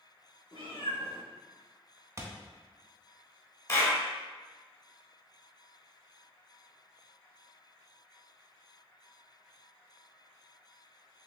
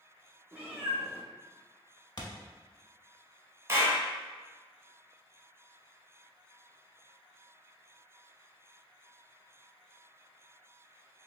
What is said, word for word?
(no speech)